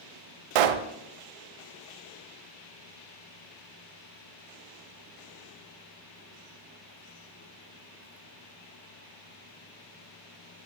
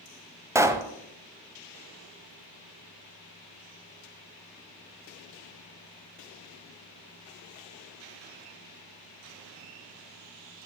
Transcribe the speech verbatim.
(no speech)